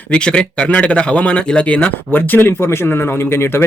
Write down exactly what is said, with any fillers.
ವೀಕ್ಷಕರೇ, ಕರ್ನಾಟಕದ ಹವಾಮಾನ ಇಲಾಖೆಯನ್ನ ಒರಿಜಿನಲ್ ಇನ್ಫಾರ್ಮೇಶನ್ ಅನ್ನು ನಾವು ನಿಮಗೆ ನೀಡ್ತೇವೆ.